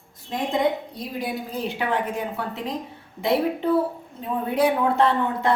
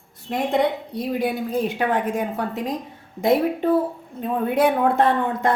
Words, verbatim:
ಸ್ನೇಹಿತರೆ, ಈ ವಿಡಿಯೋ ನಿಮಗೆ ಇಷ್ಟವಾಗಿದೆ ಅನ್ಕೊತೀನಿ. ದಯವಿಟ್ಟು ನೀವು ವಿಡಿಯೋ ನೋಡ್ತಾ ನೋಡ್ತಾ